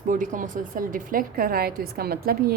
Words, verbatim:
body को मुसलसल reflect कर रहा है, तो इसका मतलब ये